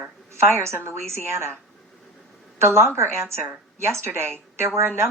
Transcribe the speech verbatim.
Fires in Louisiana. The longer answer: yesterday, there were a number